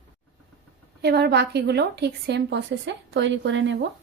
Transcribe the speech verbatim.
এবার বাকিগুলো ঠিক সেম প্রসেসে তৈরি করে নেব।